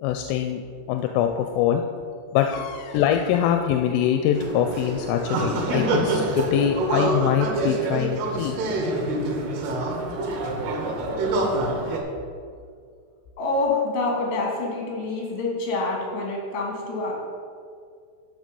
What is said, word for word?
uh, staying on the top of all. But like you have humiliated coffee in such a way, I guess today I might be trying tea. Oh, the audacity to leave the chat when it comes to a